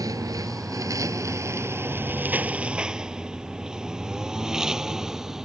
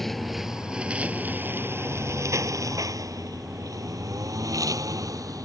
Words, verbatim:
(no speech)